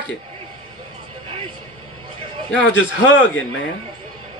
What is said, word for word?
Y'all just hugging, man.